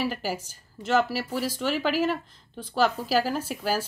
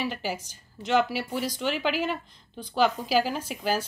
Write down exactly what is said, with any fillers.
in the text, जो आपने पूरी स्टोरी पढ़ी है ना, तो उसको आपको क्या करना है, सीक्वेंस